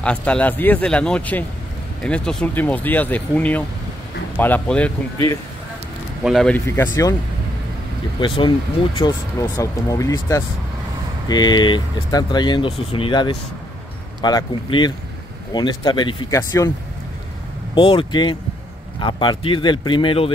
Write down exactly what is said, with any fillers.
hasta las diez de la noche en estos últimos días de junio para poder cumplir con la verificación, y pues son muchos los automovilistas que están trayendo sus unidades para cumplir con esta verificación, porque a partir del primero de